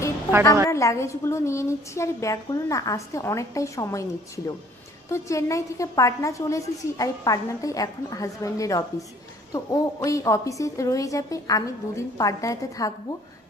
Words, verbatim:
এরপর আমরা লাগেজগুলো নিয়ে নিচ্ছি, আর ব্যাগগুলো না আসতে অনেকটাই সময় নিচ্ছিল। তো চেন্নাই থেকে পাটনা চলে এসেছি, আর এই পাটনাতেই এখন হাজব্যান্ডের অফিস। তো ও ওই অফিসে রয়ে যাবে, আমি দুদিন পাটনাতে থাকবো।